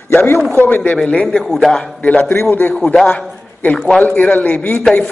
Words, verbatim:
Y había un joven de Belén de Judá, de la tribu de Judá, el cual era levita y